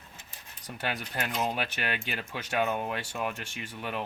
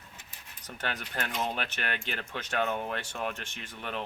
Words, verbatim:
sometimes the pen won't let you get it pushed out all the way, so I'll just use a little